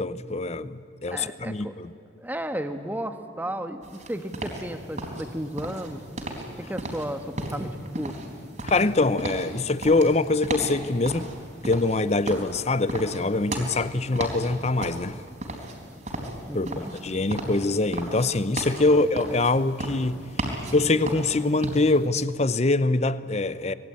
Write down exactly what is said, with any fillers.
Então, tipo, é, é o seu caminho. É, é, eu gosto e tal. E não sei, o que, que você pensa daqui uns anos? O que, que é o seu pensamento futuro? Cara, então, é, isso aqui é uma coisa que eu sei que mesmo tendo uma idade avançada, porque assim, obviamente a gente sabe que a gente não vai aposentar mais, né? Por conta de N coisas aí. Então, assim, isso aqui é, é, é algo que eu sei que eu consigo manter, eu consigo fazer, não me dá... É, é,